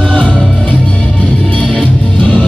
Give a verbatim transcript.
(no speech)